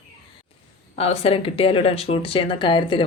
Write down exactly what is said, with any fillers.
അവസരം കിട്ടിയാലുടൻ ഷൂട്ട് ചെയ്യുന്ന കാര്യത്തിൽ